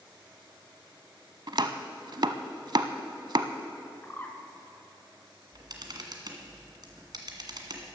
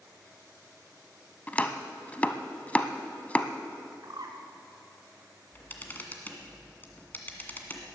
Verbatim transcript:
(no speech)